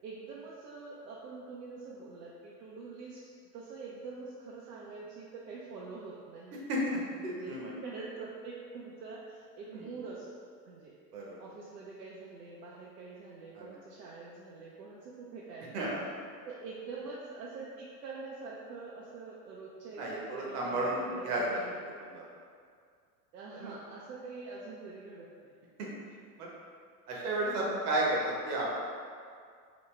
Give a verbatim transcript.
एकदमच अ, आपण तुम्ही जसं बोललात, की टू डू लिस्ट तसं एकदमच खरं सांगायची तर काही फॉलो होत नाही. म्हणजे हं, कारण प्रत्येक तुमचा एक हं. मूड असतो. म्हणजे बरोबर. ऑफिसमध्ये काही झालंय, बाहेर काही झालंय, अगदी. कोणाचं शाळेत झालंय, कोणाचं कुठे काय झालंय. तर एकदमच असं टिक करण्यासारखं असं रोजच्या नाही, याच्यात थोडं काही नाही सांभाळून घडत घ्यावंच आणि लागते पूर्ण तर. अ, तर मग हां, असं काही अजून तरी घडत नाहीये. मग अशा वेळेस आपण काय करतात, की